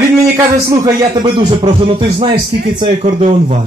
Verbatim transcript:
Він мені каже, слухай, я тебе дуже прошу, ну ти ж знаєш, скільки цей акордеон важить.